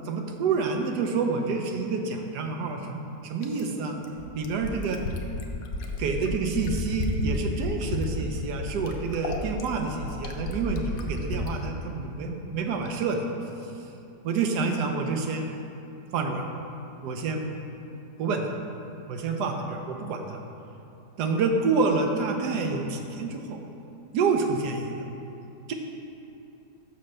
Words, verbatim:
怎么突然的就说我这是一个假账号？什什么意思啊？里边这个给的这个信息也是真实的信息啊，是我这个电话的信息啊。那因为你不给他电话，他他没没办法设的。我就想一想，我就先放这边，我先不问他，我先放在这儿，我不管他。等着过了大概有几天之后，又出现一个。